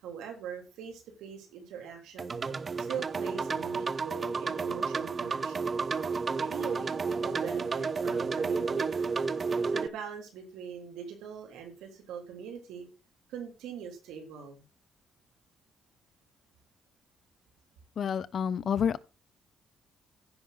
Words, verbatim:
However, face-to-face interaction still plays a key role in emotional connection. The balance between digital and physical community continues to evolve. Well, um, over